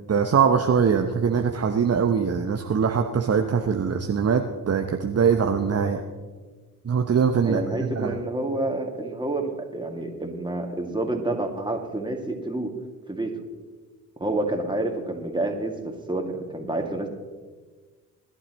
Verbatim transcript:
ده صعبة شوية، الفكرة إنها كانت حزينة قوي يعني، الناس كلها حتى ساعتها في السينمات كانت اتضايقت على النهاية. إن هو تقريبا في هي نهايته كان النهاية. ان هو ان هو يعني اما الضابط ده بعت له ناس يقتلوه في بيته، وهو كان عارف وكان مجهز، بس هو كان كان باعت له ناس